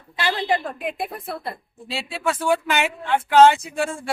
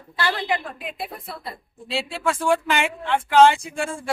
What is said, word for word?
काय म्हणतात नेते फसवतात? नेते फसवत नाहीत. आज काळाची गरज